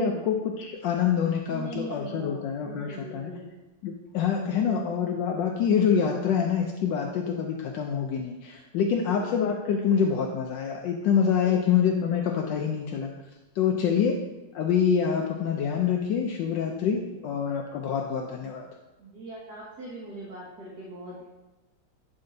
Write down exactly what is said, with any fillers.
आपको कुछ आनंद होने का मतलब अवसर होता है, अवकाश होता है। हाँ, है ना? और बा बाकी ये जो यात्रा है ना, इसकी बातें तो कभी खत्म होगी नहीं। लेकिन आपसे बात करके मुझे बहुत मज़ा आया। इतना मज़ा आया कि मुझे समय का पता ही नहीं चला। तो चलिए, अभी आप अपना ध्यान रखिए, शुभ रात्रि और आपका बहुत-बहुत धन्यवाद। जी, आपसे भी मुझे बात करके बहुत